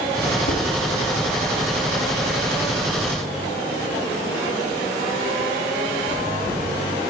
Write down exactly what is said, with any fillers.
(no speech)